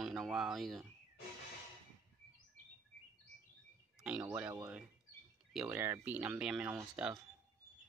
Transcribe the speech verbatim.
in a while either. I ain't know what that was. He over there beating them, bamming on stuff.